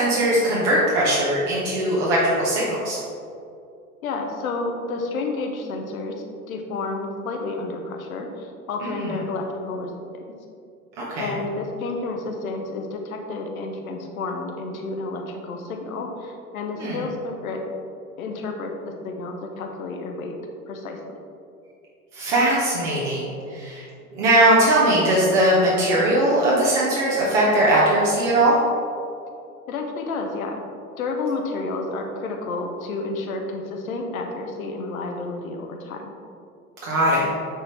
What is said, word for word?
Sensors convert pressure into electrical signals. Yeah, so the strain gauge sensors deform slightly under pressure, altering their Mm, electrical resistance. okay. And this change in resistance is detected and transformed into an electrical signal, and the Hmm. scale circuit interprets the signal to calculate your weight precisely. Fascinating. Now, tell me, does the material of the sensors affect their accuracy at all? It actually does, yeah. Durable materials are critical to ensure consistent accuracy and reliability over time. Got it.